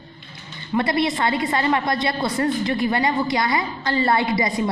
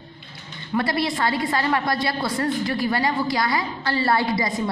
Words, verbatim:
मतलब ये सारे के सारे हमारे पास जो है क्वेश्चंस जो गिवन है वो क्या है, अनलाइक डेसिमल।